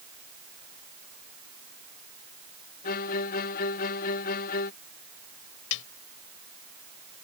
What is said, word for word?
(no speech)